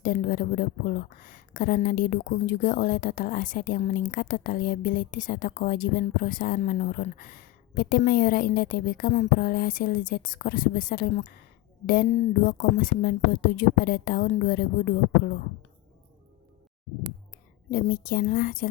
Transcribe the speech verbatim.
dan dua ribu dua puluh karena didukung juga oleh total aset yang meningkat, total liabilities atau kewajiban perusahaan menurun. P T Mayora Indah Tbk memperoleh hasil Z-score sebesar lima dan dua koma sembilan tujuh pada tahun dua ribu dua puluh. Demikianlah hasil